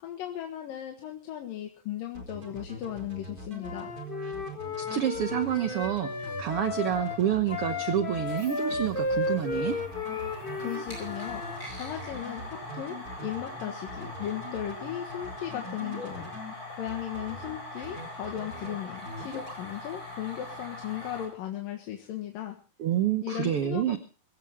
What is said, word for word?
환경 변화는 천천히 긍정적으로 시도하는 게 좋습니다. 스트레스 상황에서 강아지랑 고양이가 주로 보이는 행동 신호가 궁금하네. 그러시군요. 강아지는 화투, 입맛 다시기, 몸떨기, 숨기 같은 행동, 고양이는 숨기, 과도한 구르미, 식욕 감소, 공격성 증가로 반응할 수 있습니다. 오, 이런 신호가 그래.